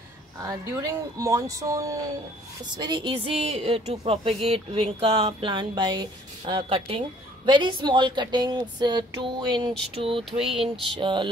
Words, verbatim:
Uh, during monsoon, it's very easy uh, to propagate vinca plant by uh, cutting. Very small cuttings, uh, two inch to three inch uh,